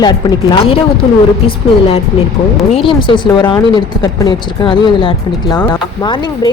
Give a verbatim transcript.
Add பண்ணிக்கலாம். ஜீரகத்தூள் ஒரு டீஸ்பூன் இதில் ஆட் பண்ணியிருக்கோம். மீடியம் சைஸில் ஒரு ஆனியன் எடுத்து கட் பண்ணி வச்சிருக்கேன், அதையும் இதில் ஆட் பண்ணிக்கலாம். Morning break